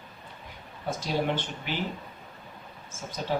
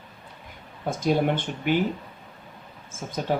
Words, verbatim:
First element should be subset of